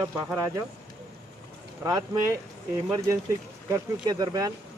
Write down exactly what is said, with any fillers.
बाहर आ जाओ। रात में इमरजेंसी कर्फ्यू के दरमियान